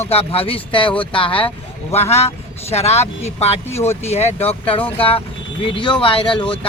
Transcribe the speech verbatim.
का भविष्य तय होता है, वहाँ शराब की पार्टी होती है, डॉक्टरों का वीडियो वायरल होता है।